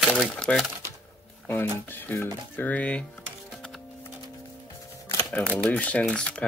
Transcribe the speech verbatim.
really quick. One, two, three. Evolutions pack.